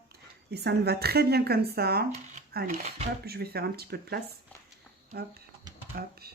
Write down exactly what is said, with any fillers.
Et ça me va très bien comme ça. Allez, hop, je vais faire un petit peu de place. Hop, hop.